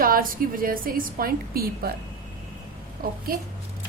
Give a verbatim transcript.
Charge की वजह से इस पॉइंट P पर। ओके